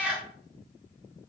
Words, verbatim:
(no speech)